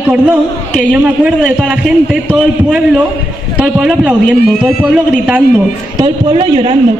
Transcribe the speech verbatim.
Cordón, que yo me acuerdo de toda la gente, todo el pueblo, todo el pueblo aplaudiendo, todo el pueblo gritando, todo el pueblo llorando.